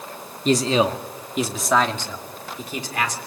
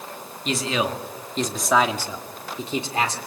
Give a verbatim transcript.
He's ill. He's beside himself. He keeps asking.